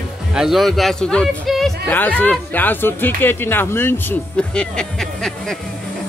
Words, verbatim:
Also, da hast du so, da hast du, da hast du Ticket nach München.